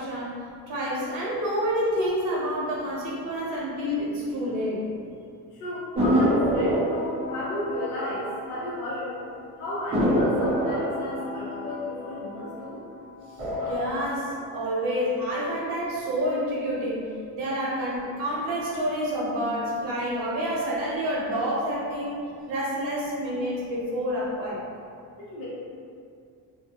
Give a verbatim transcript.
tribes, and nobody thinks about the consequence until it's too late. True, but friend, no, have you realized, have you heard how animals sometimes sense earthquake before humans do? Yes, always. I find that so intriguing. There are con- countless stories of birds flying away or suddenly or dogs acting restless minutes before a quake. It